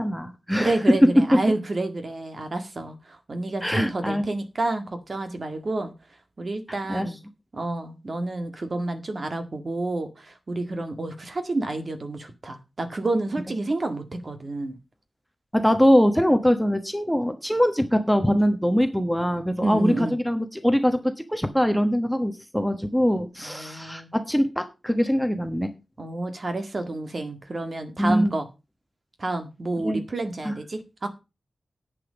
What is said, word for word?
잖아. 그래, 그래, 그래. 아유, 그래, 그래. 알았어. 언니가 좀 더 낼 알았어. 테니까 걱정하지 말고, 우리 일단, 알았어. 어, 너는 그것만 좀 알아보고, 우리 그럼, 어, 그 사진 아이디어 너무 좋다. 나 그거는 솔직히 생각 못 했거든. 아, 나도 생각 못하고 있었는데 친구 친구 집 갔다 봤는데 너무 이쁜 거야. 그래서 응, 아 우리 응, 응. 가족이랑도 찍- 우리 가족도 찍고 싶다 이런 생각하고 있었어가지고 어, 마침 딱 그게 생각이 났네. 어, 잘했어, 동생. 그러면 다음 음, 거. 다음, 뭐 우리 그래. 플랜 짜야 되지? 아,